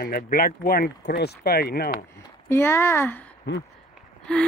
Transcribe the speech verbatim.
And the black one crossed by now. Yeah. Hmm?